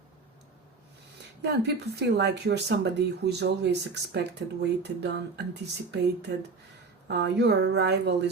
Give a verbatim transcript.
Yeah, and people feel like you're somebody who is always expected, waited on, anticipated. Uh, your arrival is